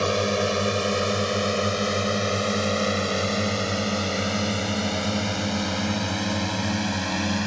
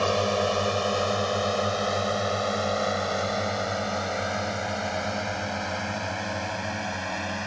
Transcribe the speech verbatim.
(no speech)